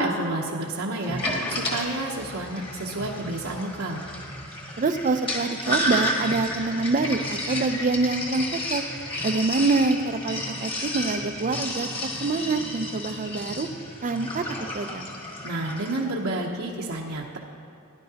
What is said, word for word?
evaluasi bersama ya, supaya sesuai, sesuai kebiasaan lokal. Terus kalau setelah dicoba ada tantangan baru atau bagian yang kurang cocok, bagaimana cara paling efektif mengajak warga tetap semangat mencoba hal baru tanpa takut gagal? Nah, dengan berbagi kisah nyata